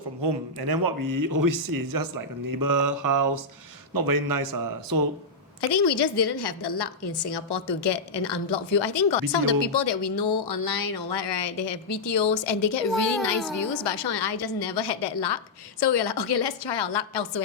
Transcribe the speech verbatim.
from home, and then what we always see is just like a neighbor house, not very nice. Uh, so I think we just didn't have the luck in Singapore to get an unblocked view. I think got B T O. Some of the people that we know online or what, right, they have B T Os and they get wow. really nice views, but Sean and I just never had that luck. So we were like, okay, let's try our luck elsewhere.